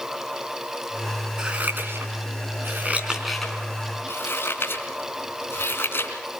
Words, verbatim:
(no speech)